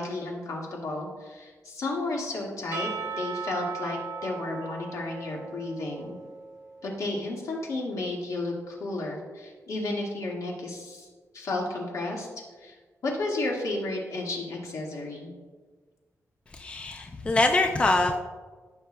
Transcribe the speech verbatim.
uncomfortable. Some were so tight they felt like they were monitoring your breathing, but they instantly made you look cooler, even if your neck is felt compressed. What was your favorite edging accessory? Leather cuff